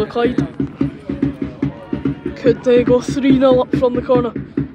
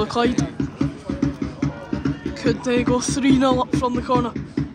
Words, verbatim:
Clyde. Could they go three nil up from the corner?